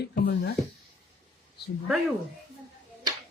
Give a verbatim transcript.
Kamal na? Subayo.